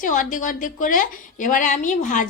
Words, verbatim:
অর্ধেক অর্ধেক করে এবারে আমি ভাজ